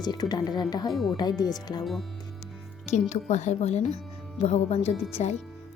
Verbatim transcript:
যে একটু ডান্ডা ডান্ডা হয় ওটাই দিয়ে চালাবো। কিন্তু কথায় বলে না, ভগবান যদি চায়